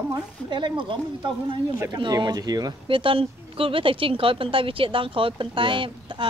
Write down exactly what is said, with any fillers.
đây lấy mà gom tao hôm nay nhưng mà chẳng yên mà chỉ hiền á. Vì toàn cứ biết thầy trình khói bàn tay vì chuyện đang khói bàn tay